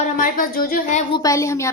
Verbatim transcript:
और हमारे पास जो जो है वो पहले हम यहाँ